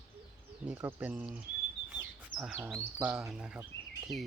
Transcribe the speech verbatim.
นี่ก็เป็นอาหารปลานะครับที่